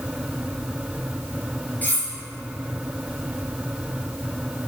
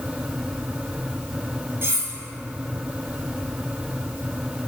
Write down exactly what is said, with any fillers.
(no speech)